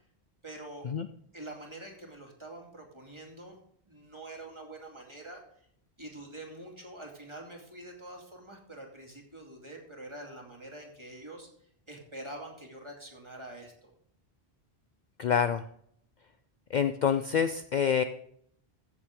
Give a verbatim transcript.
pero Ujú. en la manera en que me lo estaban proponiendo no era una buena manera y dudé mucho. Al final me fui de todas formas, pero al principio dudé, pero era en la manera en que ellos esperaban que yo reaccionara a esto. Claro. Entonces, eh